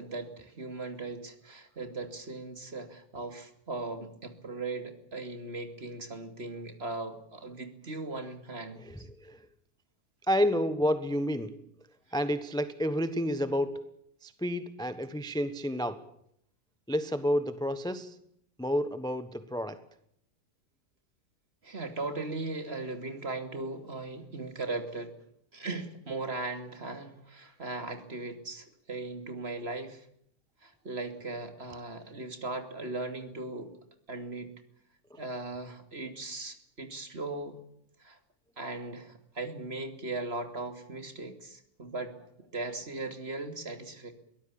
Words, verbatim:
that human rights uh, that sense uh, of um, a pride in making something uh, with you one hand. I know what you mean. And it's like everything is about speed and efficiency now. Less about the process, more about the product. Yeah, totally. I've been trying to uh, incorporate more hand hand uh, activities into my life. Like uh, uh, you start learning to uh, knit. Uh, it's it's slow, and I make a lot of mistakes, but there's a real satisfaction.